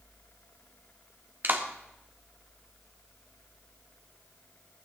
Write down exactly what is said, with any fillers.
(no speech)